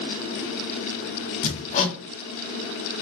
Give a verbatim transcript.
(no speech)